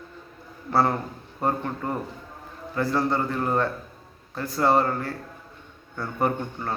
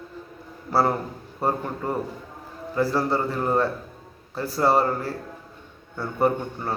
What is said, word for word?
మనం కోరుకుంటూ ప్రజలందరూ దీనిలో కలిసి రావాలని నేను కోరుకుంటున్నాను.